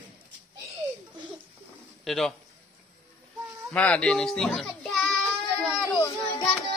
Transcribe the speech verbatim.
Dito. Ma, di, next thing.